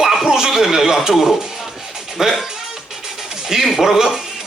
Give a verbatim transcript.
앞으로 오셔도 됩니다. 이 앞쪽으로. 네? 이 뭐라고요?